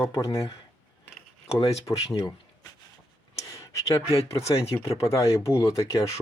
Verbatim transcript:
опорних колець поршнів. Ще п'ять відсотків припадає, було таке, що